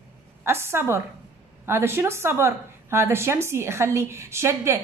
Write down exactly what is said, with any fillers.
الصبر. هذا شنو الصبر؟ هذا شمسي، اخلي شده